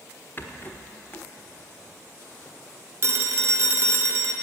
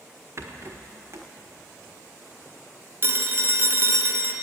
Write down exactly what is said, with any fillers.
(no speech)